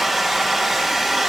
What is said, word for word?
(no speech)